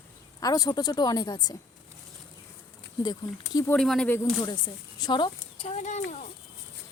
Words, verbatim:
আরও ছোট ছোট অনেক আছে। দেখুন কি পরিমাণে বেগুন ধরেছে। সরো